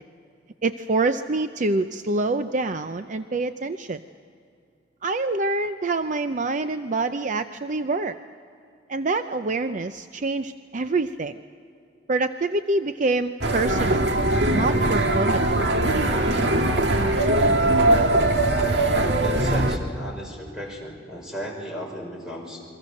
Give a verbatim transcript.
It forced me to slow down and pay attention. I learned how my mind and body actually work, and that awareness changed everything. Productivity became personal, not performative. Reflection and this reflection, anxiety often becomes